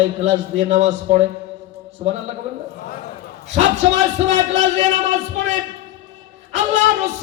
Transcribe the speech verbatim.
ইখলাস দিয়ে নামাজ পড়ে, সুবহানাল্লাহ বলেন না? সব সময় সূরা ইখলাস দিয়ে নামাজ পড়ে। আল্লাহ